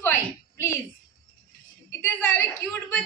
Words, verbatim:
Five, please. इतने सारे cute